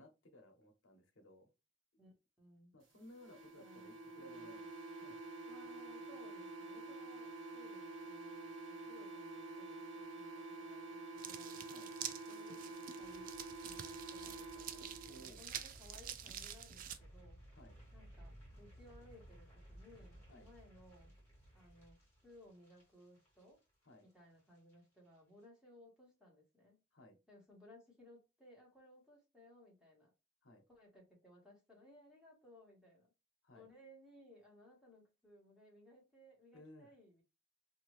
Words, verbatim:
なってから思ったんですけど、うん、うん。まあ、そんなようなことだったらいくらでも、みたいな感じの人がブラシを落としたんですね。はい。だからそのブラシ拾って、あ、これ落としたよ、みたいな。はい。声かけて渡したら、え、ありがとう、みたいな。はい。お礼に、あの、あなたの靴磨いて、磨きたい